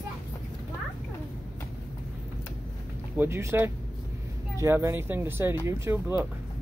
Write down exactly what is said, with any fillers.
What'd you say? Do you have anything to say to YouTube? Look.